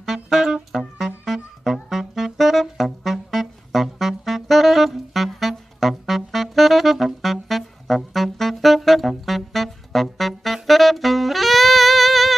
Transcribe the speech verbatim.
(no speech)